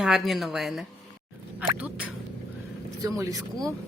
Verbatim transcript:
Гарні новини. А тут, в цьому ліску,